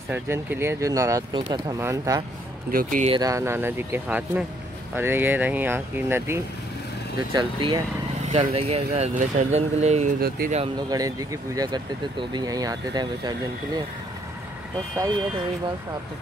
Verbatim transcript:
विसर्जन के लिए जो नवरात्रों का सामान था, जो कि ये रहा नाना जी के हाथ में, और ये रही यहाँ की नदी जो चलती है चल रही है विसर्जन के लिए यूज़ होती है। जब हम लोग गणेश जी की पूजा करते थे तो भी यहीं आते थे विसर्जन के लिए। तो सही है, थोड़ी बहुत साफ